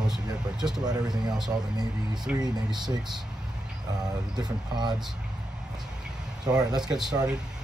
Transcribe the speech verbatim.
most of it, but just about everything else, all the Navy three, Navy six, uh, the different pods. So all right, let's get started.